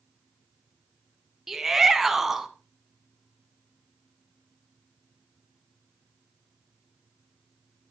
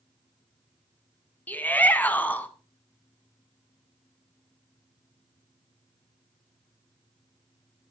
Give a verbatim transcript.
Yeah!